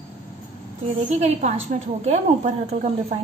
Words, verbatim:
तो ये देखिए करीब पाँच मिनट हो गया। मैं ऊपर हल्का हल्का रिफाइंड